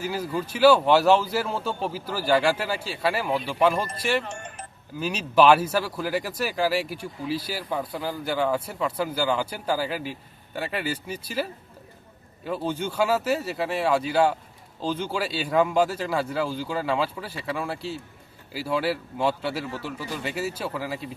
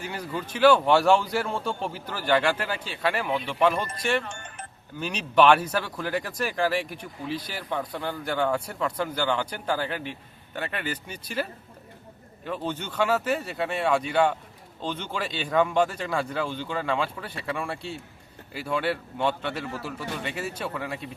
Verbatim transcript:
জিনিস ঘুরছিল হজ হাউসের মতো পবিত্র জায়গাতে নাকি এখানে মদ্যপান হচ্ছে, মিনি বার হিসাবে খুলে রেখেছে। এখানে কিছু পুলিশের পার্সোনাল যারা আছেন পার্সন যারা আছেন তারা এখানে তারা এখানে রেস্ট নিচ্ছিলেন। এবং উজুখানাতে যেখানে হাজিরা উজু করে এহরাম বাদে যেখানে হাজিরা উজু করে নামাজ পড়ে সেখানেও নাকি এই ধরনের মদ টাদের বোতল টোতল রেখে দিচ্ছে, ওখানে নাকি